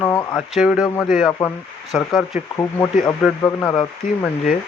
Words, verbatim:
आजच्या व्हिडिओमध्ये आपण सरकारची खूप मोठी अपडेट बघणार आहोत, ती म्हणजे